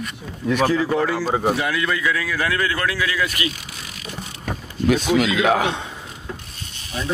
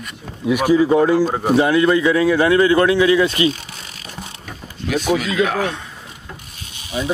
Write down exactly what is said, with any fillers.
जिसकी रिकॉर्डिंग दानिश भाई करेंगे। दानिश भाई रिकॉर्डिंग करिएगा इसकी। कोशिश